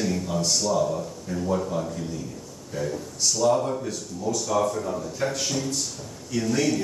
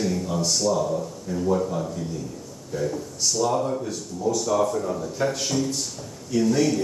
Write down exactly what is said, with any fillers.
on Slava and what on Inini. Okay? Slava is most often on the text sheets. Inini